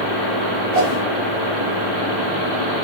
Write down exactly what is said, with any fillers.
(no speech)